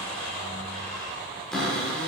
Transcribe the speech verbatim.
(no speech)